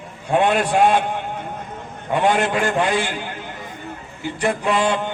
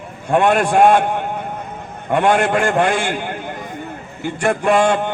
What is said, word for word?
हमारे साथ हमारे बड़े भाई इज्जत